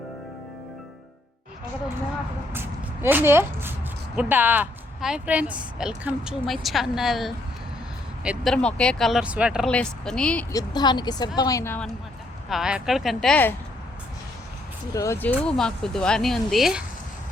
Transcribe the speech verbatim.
ఏంది గుడ్డా? Hi friends, welcome to my channel. ఇద్దరం ఒకే colour స్వెటర్లు వేసుకొని యుద్ధానికి సిద్ధమైనామన్నమాట. ఎక్కడికంటే ఈరోజు మాకు దువాని ఉంది.